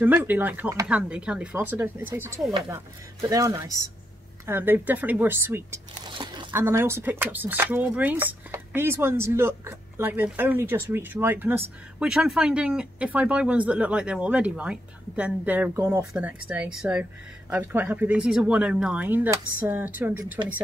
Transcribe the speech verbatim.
remotely like cotton candy, candy floss. I don't think they taste at all like that, but they are nice. Um, they definitely were sweet. And then I also picked up some strawberries. These ones look like they've only just reached ripeness, which I'm finding if I buy ones that look like they're already ripe, then they're gone off the next day. So I was quite happy with these. These are one oh nine, that's uh, two hundred twenty-seven